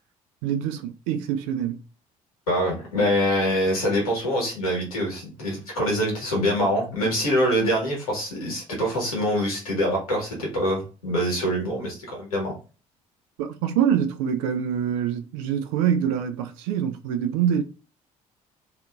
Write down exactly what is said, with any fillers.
Les deux sont exceptionnels. Bah ouais. Mais ça dépend souvent aussi de l'invité aussi. Et quand les invités sont bien marrants, même si là, le dernier, forc- c'était pas forcément, vu que c'était des rappeurs, c'était pas basé sur l'humour, mais c'était quand même bien marrant. Bah, franchement, je les ai trouvés quand même. euh, je je les ai trouvés avec de la répartie. Ils ont trouvé des bons délires.